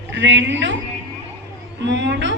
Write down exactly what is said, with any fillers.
రెండు మూడు